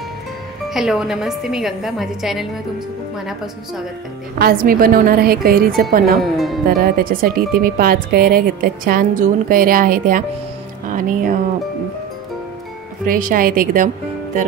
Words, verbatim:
Hello नमस्ते, मी गंगा. माझ्या चॅनलमध्ये तुमचं खूप मनापासून स्वागत करते. आज मी बनवणार आहे कैरीचं पन्ह. तर त्याच्यासाठी इथे मी पाच कैऱ्या घेतल्या. छान जून कैऱ्या आहेत ह्या आणि फ्रेश आहेत एकदम. तर